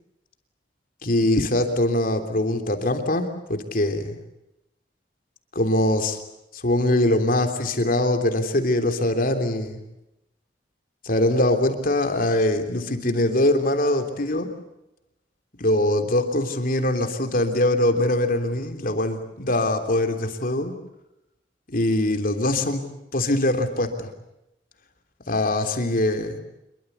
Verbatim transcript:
Quizás esto es una pregunta trampa, porque como s- supongo que los más aficionados de la serie lo sabrán y se habrán dado cuenta, eh, Luffy tiene dos hermanos adoptivos. Los dos consumieron la fruta del diablo Mera Mera no Mi, la cual da poderes de fuego, y los dos son posibles respuestas. Así que